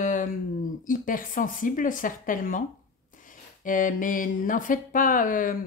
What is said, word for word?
euh, hypersensible certainement, euh, mais n'en faites pas... Euh,